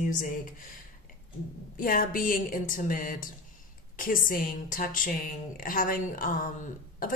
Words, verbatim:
music, yeah, being intimate, kissing, touching, having um, a